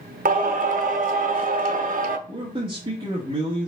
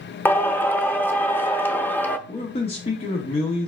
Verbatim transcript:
We've been speaking of millions.